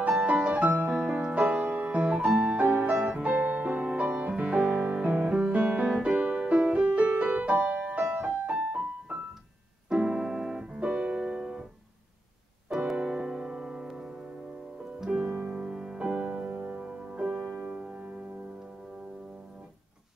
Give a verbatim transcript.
(no speech)